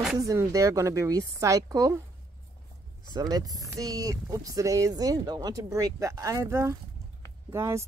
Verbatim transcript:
This is in there going to be recycled. So let's see. Oopsie daisy. Don't want to break that either, guys.